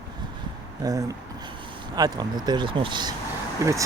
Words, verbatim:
Um, I don't know, there's as much, if it's